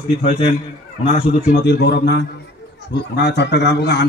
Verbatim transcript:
উপস্থিত হয়েছেন ওনারা শুধু চুনতির গৌরব না, ওনারা চট্টগ্রাম